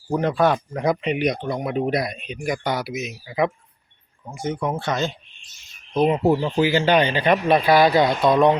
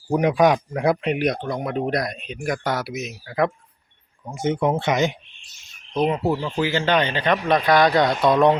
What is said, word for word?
คุณภาพนะครับให้เลือกลองมาดูได้เห็นกับตาตัวเองนะครับของซื้อของขายโทรมาพูดมาคุยกันได้นะครับราคาก็ต่อรอง